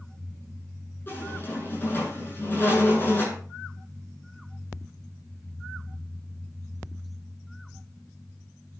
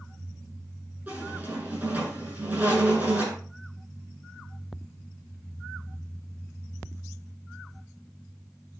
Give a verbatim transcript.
(no speech)